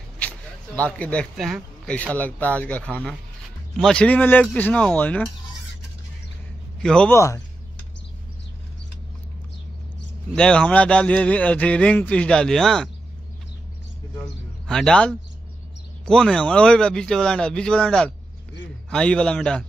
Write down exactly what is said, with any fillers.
बाकी देखते हैं कैसा लगता है आज का खाना। मछली में लेग पीस ना हुआ है ना कि होबा है। देख हमरा डाल दिए अथी रिंग पीस डालिए। हाँ हाँ डाल। कौन है हमारा? वही बीच वाला डाल, बीच वाला में डाल। हाँ ये वाला में डाल।